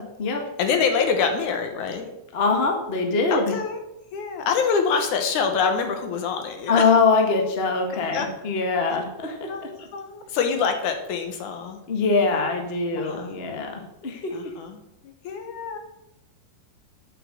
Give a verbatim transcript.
Yep. And then they later got married, right? Uh-huh, they did. Okay. Yeah. I didn't really watch that show, but I remember who was on it. You know? Oh, I get you. Okay. Yeah. Yeah. So you like that theme song? Yeah, I do. Uh-huh. Yeah. Uh-huh.